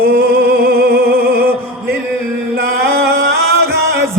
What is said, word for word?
لله